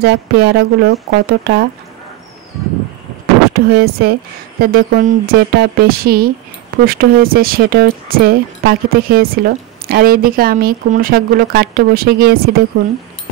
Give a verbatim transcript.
যাক পেয়ারাগুলো কতটা পুষ্ট হয়েছে। তো দেখুন যেটা বেশি পুষ্ট হয়েছে সেটা হচ্ছে পাখিতে খেয়েছিল। আর এইদিকে আমি কুমড়ো শাকগুলো কাটতে বসে গিয়েছি। দেখুন